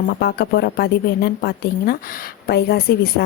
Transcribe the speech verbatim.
நம்ம பார்க்க போகிற பதிவு என்னன்னு பார்த்தீங்கன்னா வைகாசி விசாகம்.